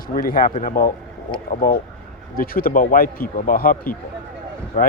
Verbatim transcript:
really happened about about the truth about white people, about her people, right?